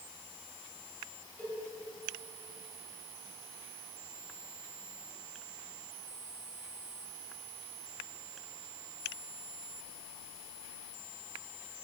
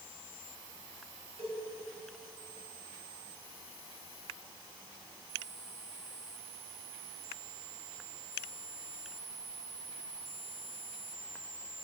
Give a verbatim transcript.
(no speech)